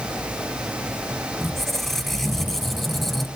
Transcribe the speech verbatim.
(no speech)